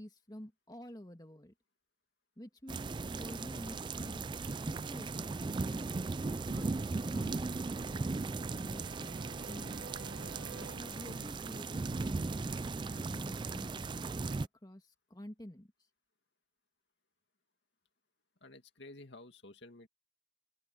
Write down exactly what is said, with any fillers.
from all over the world, which makes the global mystery so exciting. A global curiosity across continents. And it's crazy how social media